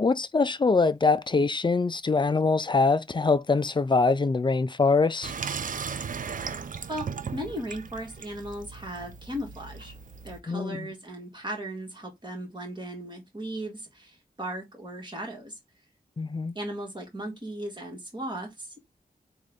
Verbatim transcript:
What special adaptations do animals have to help them survive in the rainforest? Well, many rainforest animals have camouflage. Their Mm, colors and patterns help them blend in with leaves, bark, or shadows. hmm Animals like monkeys and sloths